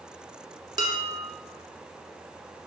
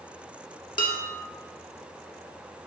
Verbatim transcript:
(no speech)